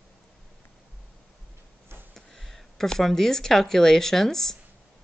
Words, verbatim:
Perform these calculations